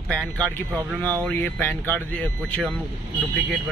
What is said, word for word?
pan card की problem है और ये पैन कार्ड कुछ हम डुप्लीकेट